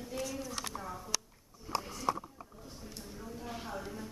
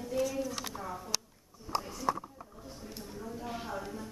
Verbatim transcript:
de nuestro trabajo, ¿te parece? Por ejemplo, un trabajador